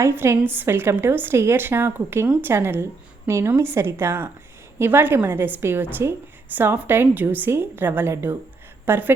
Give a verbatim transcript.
Hi friends, welcome to Sriharsha cooking channel. నేను మీ సరిత. ఇవాళ మన రెసిపీ వచ్చి సాఫ్ట్ అండ్ జ్యూసీ రవ్వ లడ్డు. పర్ఫెక్ట్